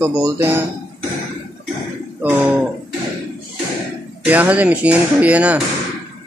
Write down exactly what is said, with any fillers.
को बोलते हैं। तो यहाँ से मशीन को ये ना